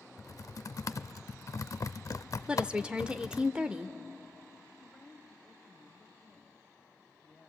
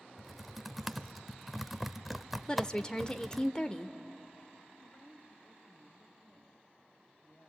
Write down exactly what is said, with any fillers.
Let us return to eighteen thirty.